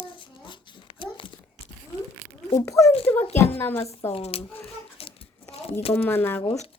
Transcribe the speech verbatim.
오 퍼센트밖에 안 남았어. 이것만 하고